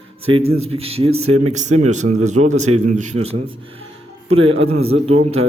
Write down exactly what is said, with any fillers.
Sevdiğiniz bir kişiyi sevmek istemiyorsanız ve zor da sevdiğini düşünüyorsanız buraya adınızı, doğum tarihinizi